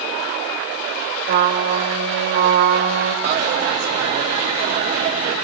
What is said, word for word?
(no speech)